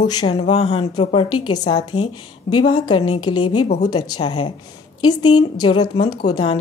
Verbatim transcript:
भूषण, वाहन, प्रॉपर्टी के साथ ही विवाह करने के लिए भी बहुत अच्छा है। इस दिन जरूरतमंद को दान